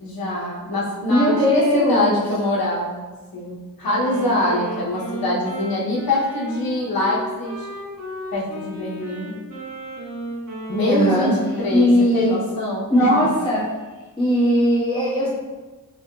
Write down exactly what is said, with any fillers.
Já, na, na Meu antiga Deus! cidade que eu morava, assim, Hallesheim, que é uma cidadezinha ali perto de Leipzig, perto de Berlim. Menos Uhum. vinte e três, você tem E, noção? nossa, e eu